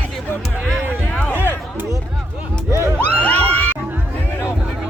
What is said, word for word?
เ